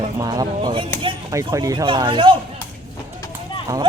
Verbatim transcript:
มาครับเปิดไม่ค่อยดีเท่าไหร่เอาครับ